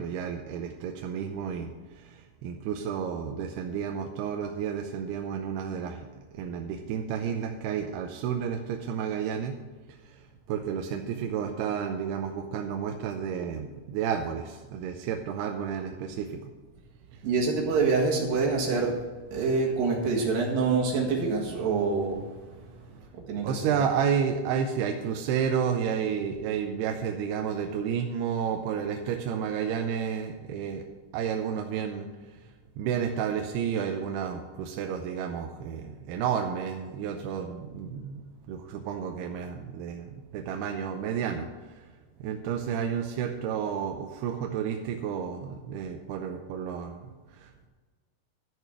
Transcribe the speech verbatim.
allá el, el estrecho mismo, y incluso descendíamos todos los días, descendíamos en una de las, en las distintas islas que hay al sur del estrecho Magallanes, porque los científicos estaban, digamos, buscando muestras de, de árboles, de ciertos árboles en específico. ¿Y ese tipo de viajes se pueden hacer eh, con expediciones no científicas o, o tienen que O sea, hay, hay, sí, hay cruceros y hay, hay viajes, digamos, de turismo por el estrecho de Magallanes. Eh, hay algunos bien, bien establecidos, hay algunos cruceros, digamos, eh, enormes, y otros, yo supongo que me, de, de tamaño mediano. Entonces hay un cierto flujo turístico eh, por, por los